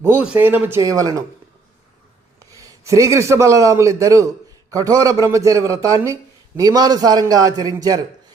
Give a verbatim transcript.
భూసేనము చేయవలను. శ్రీకృష్ణ బలరాములిద్దరూ కఠోర బ్రహ్మచర్య వ్రతాన్ని నియమానుసారంగా ఆచరించారు.